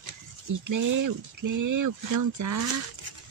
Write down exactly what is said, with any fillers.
อีกแล้วอีกแล้วพี่น้องจ้า